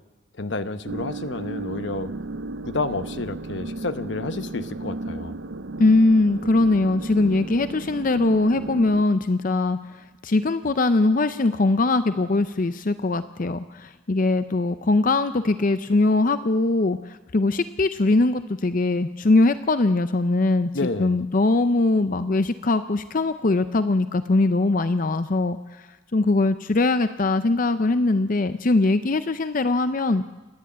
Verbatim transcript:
된다 이런 식으로 하시면은 오히려 부담 없이 이렇게 식사 준비를 하실 수 있을 것 같아요. 음 그러네요. 지금 얘기해 주신 대로 해 보면 진짜 지금보다는 훨씬 건강하게 먹을 수 있을 것 같아요. 이게 또 건강도 되게 중요하고 그리고 식비 줄이는 것도 되게 중요했거든요 저는. 네. 지금 너무 막 외식하고 시켜 먹고 이렇다 보니까 돈이 너무 많이 나와서 좀 그걸 줄여야겠다 생각을 했는데 지금 얘기해 주신 대로 하면